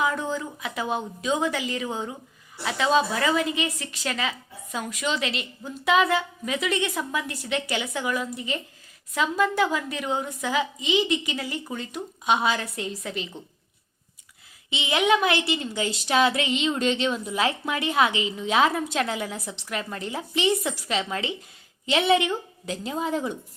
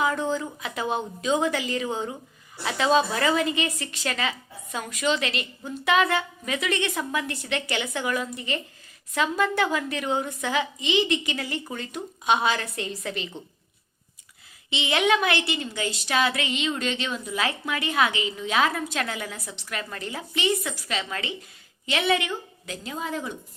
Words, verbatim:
ಮಾಡುವವರು ಅಥವಾ ಉದ್ಯೋಗದಲ್ಲಿರುವವರು ಅಥವಾ ಬರವಣಿಗೆ, ಶಿಕ್ಷಣ, ಸಂಶೋಧನೆ ಮುಂತಾದ ಮೆದುಳಿಗೆ ಸಂಬಂಧಿಸಿದ ಕೆಲಸಗಳೊಂದಿಗೆ ಸಂಬಂಧ ಹೊಂದಿರುವವರು ಸಹ ಈ ದಿಕ್ಕಿನಲ್ಲಿ ಕುಳಿತು ಆಹಾರ ಸೇವಿಸಬೇಕು. ಈ ಎಲ್ಲ ಮಾಹಿತಿ ನಿಮ್ಗೆ ಇಷ್ಟ ಆದರೆ ಈ ವಿಡಿಯೋಗೆ ಒಂದು ಲೈಕ್ ಮಾಡಿ. ಹಾಗೆ ಇನ್ನು ಯಾರು ನಮ್ಮ ಚಾನಲನ್ನು ಸಬ್ಸ್ಕ್ರೈಬ್ ಮಾಡಿಲ್ಲ ಪ್ಲೀಸ್ ಸಬ್ಸ್ಕ್ರೈಬ್ ಮಾಡಿ. ಎಲ್ಲರಿಗೂ ಧನ್ಯವಾದಗಳು.